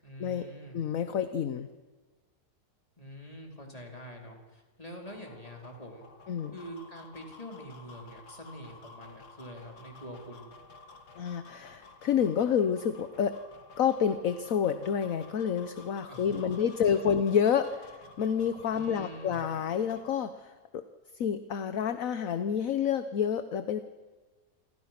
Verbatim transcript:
อืไม่อืมไม่มค่อยอินอืมเข้าใจได้เนาะแล้วแล้วอย่างเงี้ยครับผมอืม คือการไปเที่ยวในเมืองเนี่ยเสน่ห์ของมันน่ะคืออะไรครับในตัวคุณอาคือหนึ่งก็คือรู้สึกว่าเออก็เป็น Extrovert ด้วยไงก็เลยรู้สึกว่าอ๋เฮ้ยมันได้เจออคนเยอะมันมีความอืหลากหลมายแล้วก็อสิ่งอ่าร้านอาหารมีให้เลือกเยอะแล้วเป็น